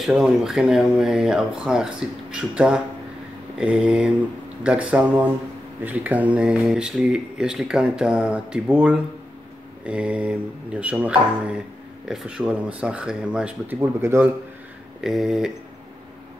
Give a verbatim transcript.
שלום, אני מכין היום ארוחה יחסית פשוטה, דג סלמון. יש לי כאן, יש לי, יש לי כאן את הטיבול. נרשום לכם איפשהו על המסך מה יש בטיבול. בגדול,